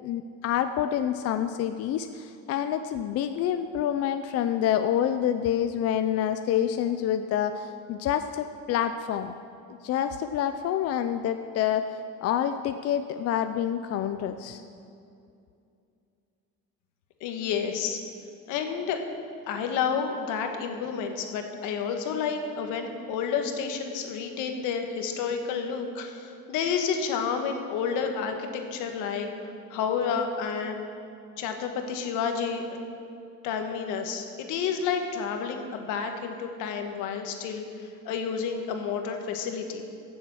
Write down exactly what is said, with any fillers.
airport in some cities, and it's a big improvement from the old days when uh, stations with uh, just a platform just a platform and that uh, all ticket were being counters. Yes, and I love that improvements, but I also like uh, when older stations retain their historical look. There is a charm in older architecture like Howrah and Chhatrapati Shivaji Terminus. It is like traveling uh, back into time while still uh, using a modern facility.